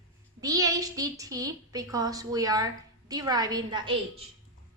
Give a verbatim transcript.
dh dt because we are deriving the h.